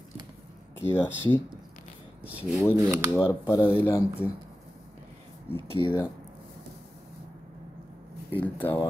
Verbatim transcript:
queda así, se vuelve a llevar para adelante y queda el tabaco.